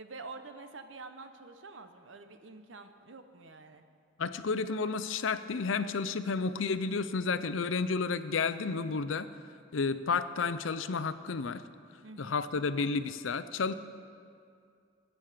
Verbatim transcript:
Ve orada mesela bir yandan çalışamaz mı? Öyle bir imkan yok mu yani? Açık öğretim olması şart değil. Hem çalışıp hem okuyabiliyorsun. Zaten öğrenci olarak geldin mi burada part time çalışma hakkın var. Hı. Haftada belli bir saat. Çalış